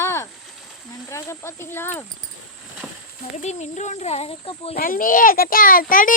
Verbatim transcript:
நன்றாக பாத்தீங்களா? மறுபடியும் மின்றோன்ற அறக்க போய்